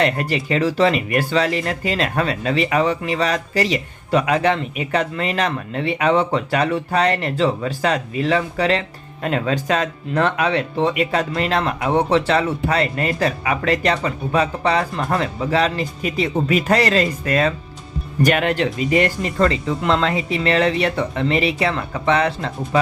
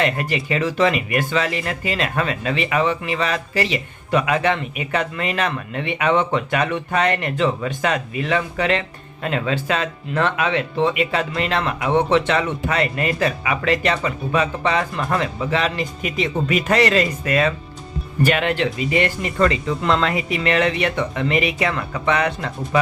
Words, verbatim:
હજી ખેડૂતોની વેચવાલી નથી ને હવે નવી આવકની વાત કરીએ તો આગામી એકાદ મહિનામાં નવી આવકો ચાલુ થાય ને જો વરસાદ વિલંબ કરે અને વરસાદ ન આવે તો એકાદ મહિનામાં આવકો ચાલુ થાય, નહીતર આપણે ત્યાં પણ ઊભા કપાસમાં હવે બગાડની સ્થિતિ ઊભી થઈ રહી છે। જ્યારે જો વિદેશની થોડી ટૂંકમાં માહિતી મેળવીએ તો અમેરિકામાં કપાસના ઊભા